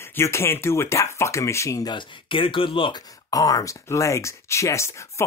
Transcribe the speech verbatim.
You can't do what that fucking machine does. Get a good look. Arms, legs, chest,